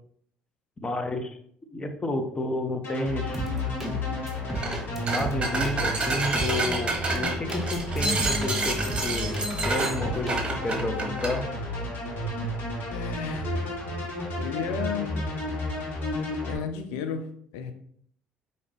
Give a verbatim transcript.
Mas e é tu, tu não tem nada disso, assim, o que que tu pensa que tem alguma coisa que tu quer perguntar? Eu queria ganhar dinheiro. É,